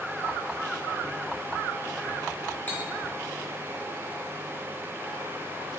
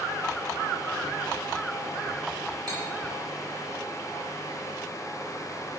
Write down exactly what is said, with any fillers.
(no speech)